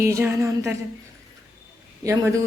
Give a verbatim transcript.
जानंतर यमदूत